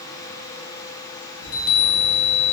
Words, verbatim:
(no speech)